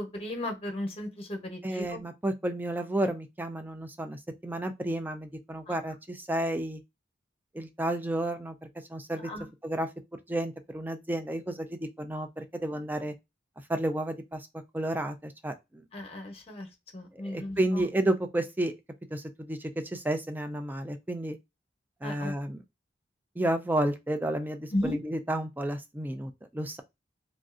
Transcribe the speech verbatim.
Prima per un semplice Eh, aperitivo? ma poi col mio lavoro mi chiamano, non so, una settimana prima, mi dicono: "Guarda, Ah. ci sei il tal giorno perché c'è un servizio Ah. fotografico urgente per un'azienda." Io cosa gli dico: "No, perché devo andare a far le uova di Pasqua colorate." Cioè, mhmm Eh, eh, certo, mi E non quindi so e dopo questi capito, se tu dici che ci sei se ne hanno a male. Quindi, Eh-eh. ehm, io a volte do la mia Mh-mh. disponibilità un po' last minute, lo so.